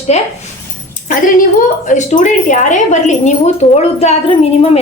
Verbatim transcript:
ಅಷ್ಟೇ. ಆದರೆ ನೀವು ಸ್ಟೂಡೆಂಟ್ ಯಾರೇ ಬರಲಿ, ನೀವು ತೋಳುದ್ದ ಆದರೂ ಮಿನಿಮಮ್